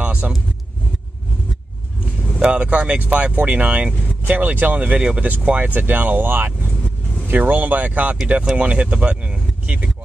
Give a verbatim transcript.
Awesome. Uh, the car makes five forty-nine. Can't really tell in the video, but this quiets it down a lot. If you're rolling by a cop, you definitely want to hit the button and keep it quiet.